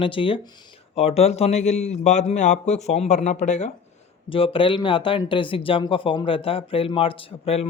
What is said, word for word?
चाहिए। और ट्वेल्थ होने के बाद में आपको एक फॉर्म भरना पड़ेगा जो अप्रैल में आता है। एंट्रेंस एग्ज़ाम का फॉर्म रहता है अप्रैल मार्च अप्रैल